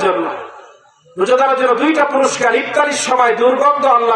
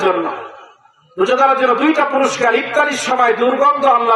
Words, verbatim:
জন্য, রোজাদারের জন্য দুইটা পুরস্কার। ইফতারির সময় দুর্গন্ধ আল্লাহ